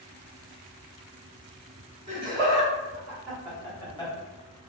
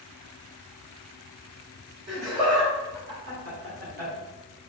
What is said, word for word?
(no speech)